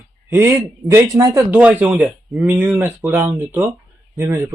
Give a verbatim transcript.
ही द्यायची नाही तर धुवायचं उद्या. मी निर्म्याचा पुढे आणून देतो. निर्म्याच्या